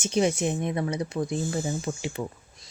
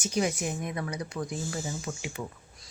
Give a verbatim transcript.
ഉച്ചയ്ക്ക് വെച്ച് കഴിഞ്ഞാൽ നമ്മളിത് പൊതിയുമ്പോൾ ഇതങ്ങ് പൊട്ടിപ്പോവും.